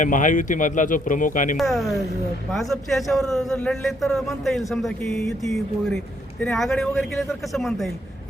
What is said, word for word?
महायुतीमधला जो प्रमुख आणि भाजपच्या याच्यावर जर लढले तर म्हणता येईल, समजा की युती वगैरे त्याने आघाडी वगैरे केले तर कसं म्हणता येईल.